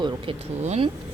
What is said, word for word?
이렇게 둔